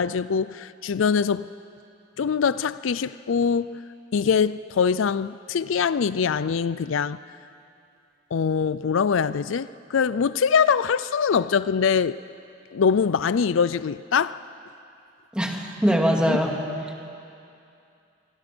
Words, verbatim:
가지고 주변에서 좀 더 찾기 쉽고 이게 더 이상 특이한 일이 아닌 그냥 어 뭐라고 해야 되지? 그 뭐 특이하다고 할 수는 없죠. 근데 너무 많이 이루어지고 있다? 네, 맞아요.